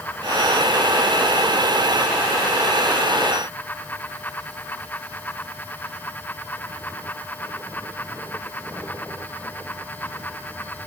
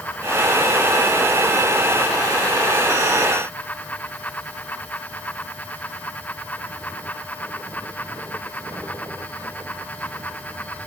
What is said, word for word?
(no speech)